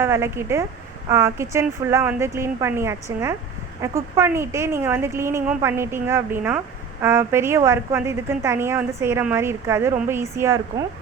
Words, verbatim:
விளக்கிட்டு கிச்சன் ஃபுல்லாக வந்து க்ளீன் பண்ணியாச்சுங்க. குக் பண்ணிகிட்டே நீங்கள் வந்து க்ளீனிங்கும் பண்ணிட்டீங்க அப்படின்னா பெரிய ஒர்க் வந்து இதுக்குன்னு தனியாக வந்து செய்கிற மாதிரி இருக்காது, ரொம்ப ஈஸியாக இருக்கும்.